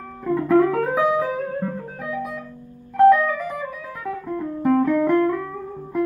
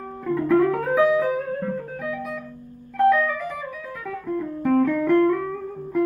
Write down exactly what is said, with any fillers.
(no speech)